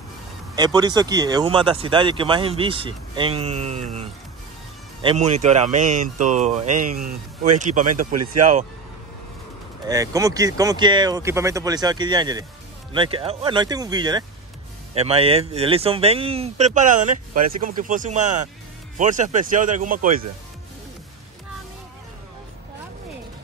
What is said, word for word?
É por isso que é uma das cidades que mais investe em, em monitoramento, em o equipamento policial. É, como, que, como que é o equipamento policial aqui de Angeli? Nós, nós temos um vídeo, né? É, mas é, eles são bem preparados, né? Parece como que fosse uma força especial de alguma coisa.